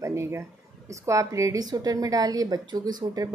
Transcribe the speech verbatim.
बनेगा। इसको आप लेडीज स्वेटर में डालिए, बच्चों के स्वेटर